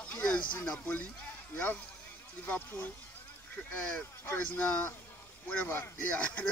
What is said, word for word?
P S G, Napoli. We have Liverpool, uh, Fresno, whatever they are.